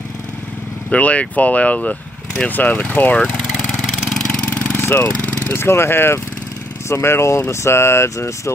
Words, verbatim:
their leg fall out of the inside of the cart. So it's going to have some metal on the sides, and it's still